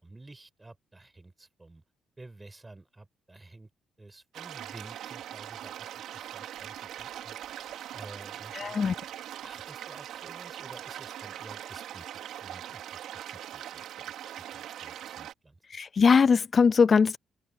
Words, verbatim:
vom Licht ab, da hängt's vom Bewässern ab, da hängt es vom Wind teilweise ab, ob das Äh, und Ja, ge achtest du auf so was oder ist es dann eher Ästhetik und einfach die Pflanzen? Ja, das kommt so ganz